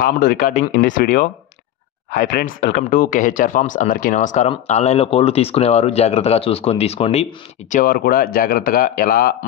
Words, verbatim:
farmed recording in this video. Hi friends, welcome to K H R Farms. అందరికీ నమస్కారం. Online లో కోళ్లు తీసుకునేవారు జాగ్రత్తగా చూసుకొని తీసుకోండి. ఇచ్చేవారు కూడా జాగ్రత్తగా ఎలా